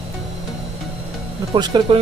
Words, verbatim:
পরিষ্কার করে